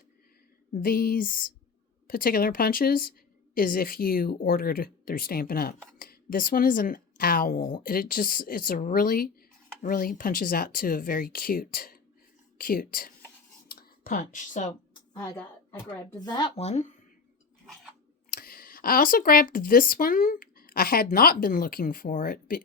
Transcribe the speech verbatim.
these particular punches is if you ordered through Stampin' Up. This one is an owl. It just, it's a really, really punches out to a very cute, cute punch. So I got, I grabbed that one. I also grabbed this one. I had not been looking for it,